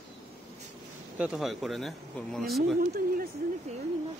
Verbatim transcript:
で、あとはいこれね、これものすごい、ね、もう本当に日が沈んできて夕日が